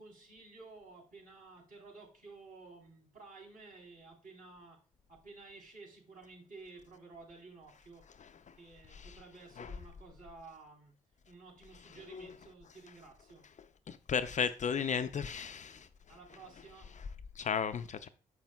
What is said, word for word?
Consiglio, appena terrò d'occhio Prime e appena, appena esce sicuramente proverò a dargli un occhio, che potrebbe essere una cosa, un ottimo suggerimento. Ti ringrazio. Perfetto, di niente. Alla prossima. Ciao, ciao ciao.